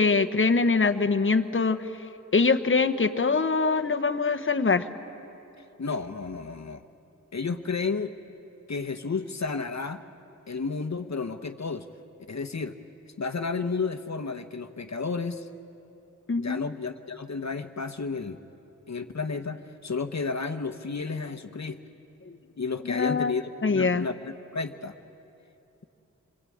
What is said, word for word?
eh, creen en el advenimiento, ellos creen que todos nos vamos a salvar. No, no, no, no, no. Ellos creen que Jesús sanará el mundo, pero no que todos. Es decir, va a sanar el mundo de forma de que los pecadores uh-huh. ya, no, ya, ya no tendrán espacio en el, en el planeta, solo quedarán los fieles a Jesucristo y los que hayan tenido uh, una, yeah. una vida correcta.